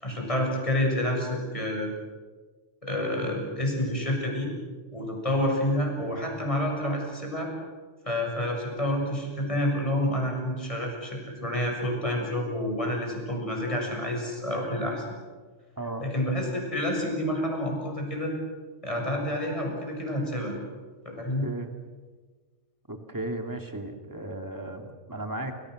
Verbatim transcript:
عشان تعرف تكريت لنفسك آه، آه، اسم في الشركة دي وتتطور فيها. وحتى مع الوقت لو عايز تسيبها، ف- فلو سبتها ورحت شركة تانية تقول لهم أنا كنت شغال في الشركة الفلانية فول تايم جوب، وأنا اللي سبتهم بمزاجي عشان عايز أروح للأحسن. اه. لكن بحس الفريلانسنج دي مرحلة مؤقتة كده، هتعدي عليها وكده كده هتسيبها. أنت فاهم؟ اوكي. اوكي ماشي، آه انا معاك.